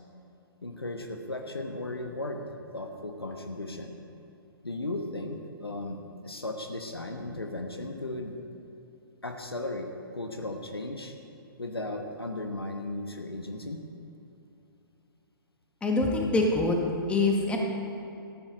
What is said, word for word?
encourage reflection, or reward thoughtful contribution. Do you think um, such design intervention could accelerate cultural change without undermining user agency? I do think they could if